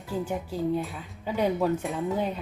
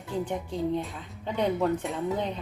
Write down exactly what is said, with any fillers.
กินจะกินไงคะก็เดินบนเสร็จแล้วเมื่อยค่ะ